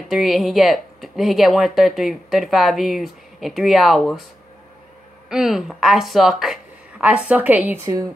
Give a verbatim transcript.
three and he got he got one thirty-three, thirty-five views in three hours. Mmm, I suck. I suck at YouTube.